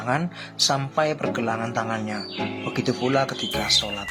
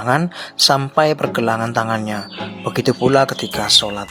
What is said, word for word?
tangan sampai pergelangan tangannya. Begitu pula ketika sholat.